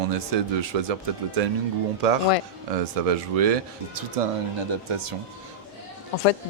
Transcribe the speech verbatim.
On essaie de choisir peut-être le timing où on part, ouais. euh, ça va jouer, c'est toute un, une adaptation. En fait,